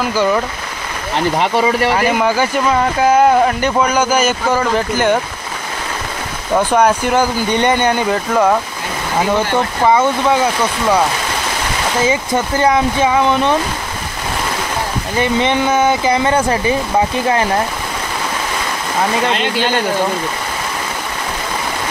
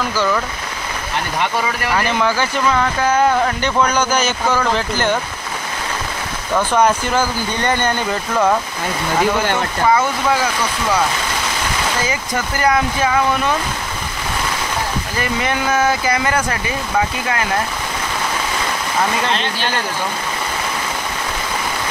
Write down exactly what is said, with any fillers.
करोड आणि दहा करोड द्या आणि मगाशी म्हाका अंडी फोडलं होतं एक करोड भेटले असो आशीर्वाद दिल्याने आणि भेटलो आणि तो पाऊस बघा कसलो आता एक छत्री आमची हा म्हणून म्हणजे मेन कॅमेऱ्यासाठी बाकी काय नाही आम्ही काय भिजलेले देतो